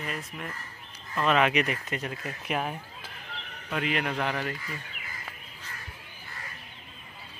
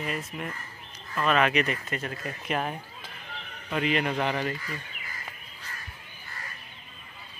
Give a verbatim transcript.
है इसमें, और आगे देखते चल के क्या है। और ये नज़ारा देखिए।